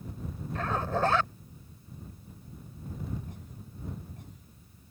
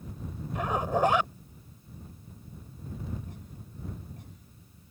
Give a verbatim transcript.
(no speech)